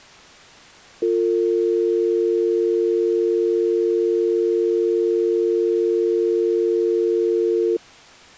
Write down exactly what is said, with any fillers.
(no speech)